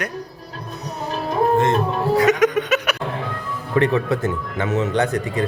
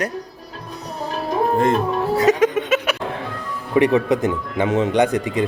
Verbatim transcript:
ಕುಡಿ ಕೊಟ್ಬತ್ತೀನಿ ನಮ್ಗೊಂದು ಗ್ಲಾಸ್ ಎತ್ತಿಕ್ಕಿರಿ.